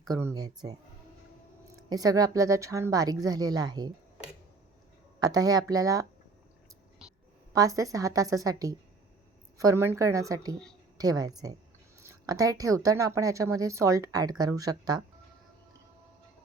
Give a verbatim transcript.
करून घ्यायचं आहे. हे सगळं आपलं आता छान बारीक झालेलं आहे. आता हे आपल्याला पाच ते सहा तासासाठी फर्मेंट करण्यासाठी ठेवायचं आहे. आता हे ठेवताना आपण ह्याच्यामध्ये सॉल्ट ॲड करू शकता.